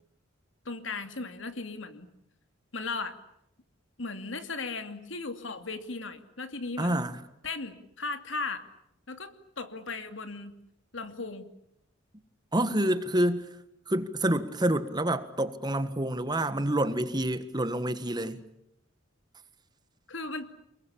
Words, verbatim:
ตรงกลางใช่ไหมแล้วทีนี้เหมือนเหมือนเราอ่ะเหมือนนักแสดงที่อยู่ขอบเวทีหน่อยแล้วทีนี้อ่าเหมือนเต้นพลาดท่าแล้วก็ตกลงไปบนลำโพงอ๋อคือคือคือสะดุดสะดุดแล้วแบบตกตรงลำโพงหรือว่ามันหล่นเวทีหล่นลงเวทีเลยคือมัน